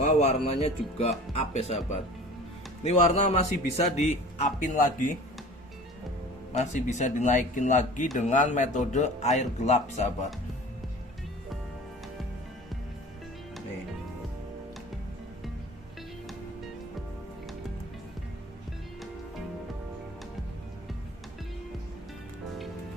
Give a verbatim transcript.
Warnanya juga up ya sahabat. Ini warna masih bisa diapin lagi, masih bisa dinaikin lagi dengan metode air gelap sahabat. Nih.